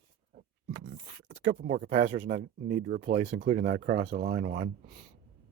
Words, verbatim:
A couple more capacitors and I need to replace, including that across the line one.